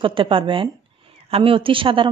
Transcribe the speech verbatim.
করতে পারবেন। আমি অতি সাধারণ